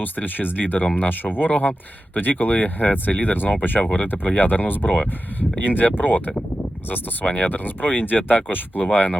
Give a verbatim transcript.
зустрічі з лідером нашого ворога, тоді, коли цей лідер знову почав говорити про ядерну зброю. Індія проти застосування ядерної зброї. Індія також впливає на